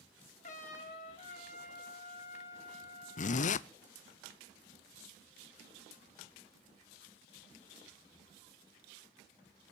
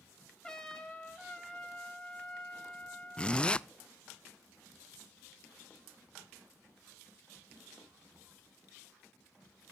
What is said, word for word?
(no speech)